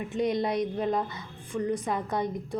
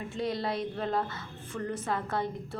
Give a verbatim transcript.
ಮೆಟ್ಲು ಎಲ್ಲ ಇದ್ವಲ್ಲ ಫುಲ್ಲು ಸಾಕಾಗಿತ್ತು.